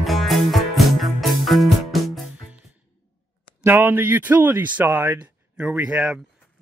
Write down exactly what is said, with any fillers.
Now on the utility side, here we have